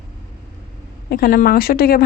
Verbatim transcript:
এখানে মাংসটিকে